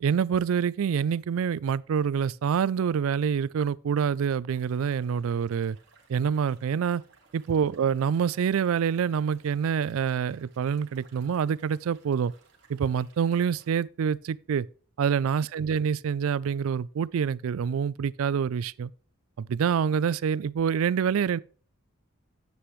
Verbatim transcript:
என்ன பொறுத்தவரைக்கும் என்னைக்குமே மற்றவர்கள சார்ந்த ஒரு வேலை இருக்கணும் கூடாது அப்படிங்கிறது தான் என்னோட ஒரு எண்ணமா இருக்கும். ஏன்னா, இப்போ அ நம்ம செய்ற வேலையில நமக்கு என்ன அ பலன் கிடைக்கணுமோ, அது கிடைச்சா போதும். இப்ப மத்தவங்களையும் சேர்த்து வச்சுக்கிட்டு, அதுல நான் செஞ்சேன், நீ செஞ்ச அப்படிங்கிற ஒரு போட்டி எனக்கு ரொம்பவும் பிடிக்காத ஒரு விஷயம். அப்படிதான் அவங்க தான் செய் இப்போ ரெண்டு வேலைய ரெ